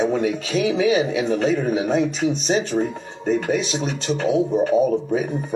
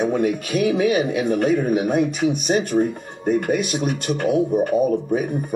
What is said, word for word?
And when they came in in the later in the nineteenth century, they basically took over all of Britain.